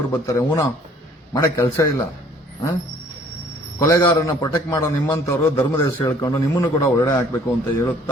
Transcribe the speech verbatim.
ಬರ್ತಾರೆ ಊನ ಮಾಡಕ್ ಕೆಲಸ ಇಲ್ಲ. ಕೊಲೆಗಾರನ ಪ್ರೊಟೆಕ್ಟ್ ಮಾಡೋ ನಿಮ್ಮಂತವರು ಧರ್ಮದ ಹೆಸರು ಹೇಳ್ಕೊಂಡು ನಿಮ್ಮನ್ನು ಕೂಡ ಒಳಗಡೆ ಹಾಕ್ಬೇಕು ಅಂತ ಹೇಳುತ್ತಾ